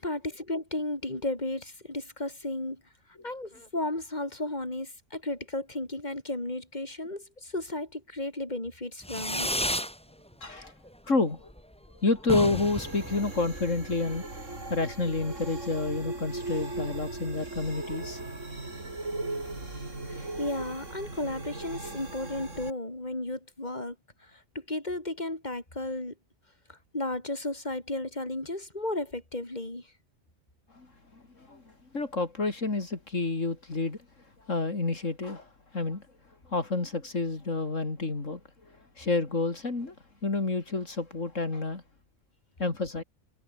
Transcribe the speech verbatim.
Participating in debates, discussing, and forms also harness a critical thinking and communications which society greatly benefits from. True. Youth uh, who speak, you know, confidently and rationally encourage, uh, you know, constructive dialogues in their communities. Yeah, and collaboration is important too. When youth work together, they can tackle larger societal challenges more effectively. You know, cooperation is the key youth lead uh, initiative. I mean, often succeeds uh, when teamwork, share goals, and you know, mutual support and uh, emphasize.